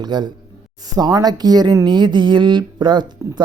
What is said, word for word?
சாணக்கியரின் நீதியில்